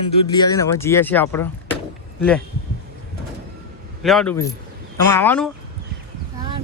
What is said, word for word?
દૂધ લઈ આવીને હવે જઈએ છીએ આપણે લે લેવા ડૂબી તમે આવવાનું